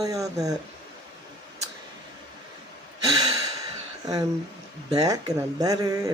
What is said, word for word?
tell y'all that I'm back and I'm better.